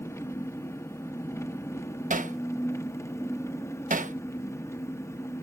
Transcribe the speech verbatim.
(no speech)